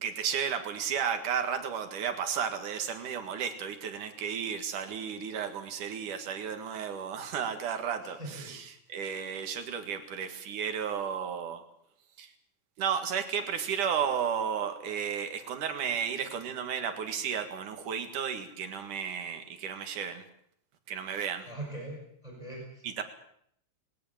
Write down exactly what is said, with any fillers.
que te lleve la policía a cada rato cuando te vea pasar. Debe ser medio molesto, ¿viste? Tenés que ir, salir, ir a la comisaría, salir de nuevo a cada rato. Eh, yo creo que prefiero... No, ¿sabés qué? Prefiero eh, esconderme, ir escondiéndome de la policía como en un jueguito y que no me, y que no me lleven, que no me vean. Ok, ok. Y ta-